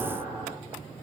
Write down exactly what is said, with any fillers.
(no speech)